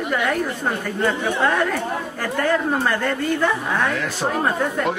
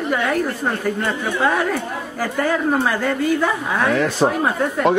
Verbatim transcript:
Ay, Dios, Señor, nuestro Padre eterno me dé vida. Ay, soy más ese.